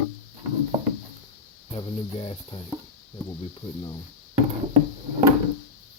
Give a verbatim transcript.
have a new gas tank that we'll be putting on.